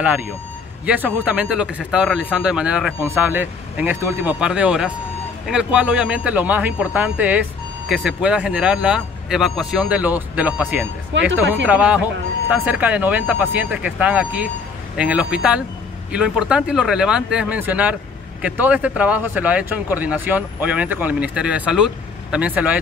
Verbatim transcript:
salario. Y eso es justamente lo que se ha estado realizando de manera responsable en este último par de horas, en el cual obviamente lo más importante es que se pueda generar la evacuación de los, de los pacientes. Esto es un trabajo, están cerca de noventa pacientes que están aquí en el hospital, y lo importante y lo relevante es mencionar que todo este trabajo se lo ha hecho en coordinación obviamente con el Ministerio de Salud, también se lo ha hecho